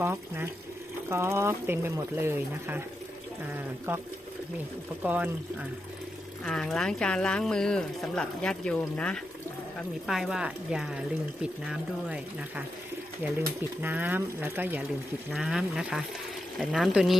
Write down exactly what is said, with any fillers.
ก๊อกนะก๊อกเต็มไปหมดเลยนะคะอ่าก๊อกมีอุปกรณ์อ่าอ่างล้างจานล้างมือสำหรับญาติโยมนะก็มีป้ายว่าอย่าลืมปิดน้ำด้วยนะคะอย่าลืมปิดน้ำแล้วก็อย่าลืมปิดน้ำนะคะแต่น้ำตัวนี้